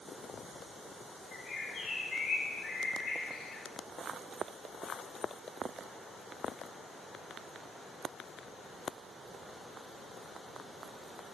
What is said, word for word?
(no speech)